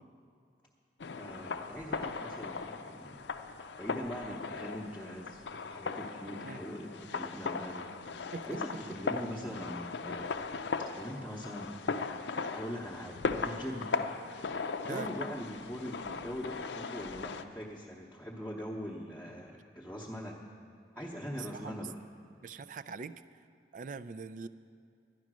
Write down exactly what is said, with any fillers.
عايز اعرف مثلا بعيدا بقى عن الاغاني الجاز والحاجات الكيوت الحلوه اللي انت بتتكلمنا عنها دي، عايزك تكلمني مثلا عن ان انت مثلا اقول لك على حاجه الجيم تعمل بقى البودي الجو ده بتحبه ولا لا؟ فاكس يعني تحب بقى جو ال- الراسمنه، عايز اغاني بصراحة الراسمنه بص، بقى. مش هضحك عليك، انا من